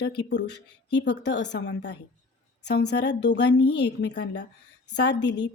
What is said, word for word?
स्पष्ट की पुरुष ही फक्त असमानता आहे. संसारात दोघांनीही एकमेकांना साथ दिली